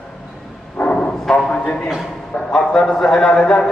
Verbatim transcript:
Halk önce haklarınızı helal eder mi?